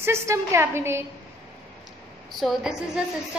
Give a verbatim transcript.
System cabinet. So this is a system